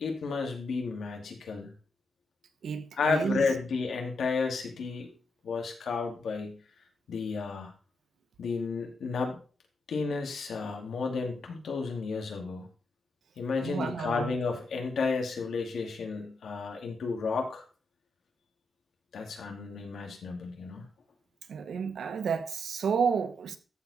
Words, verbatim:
It must be magical. It I've is. read the entire city was carved by the uh, the Nabtinus uh, more than two thousand years ago. Imagine the Wow. carving of entire civilization uh, into rock. That's unimaginable, you know. Uh, im- uh, that's so.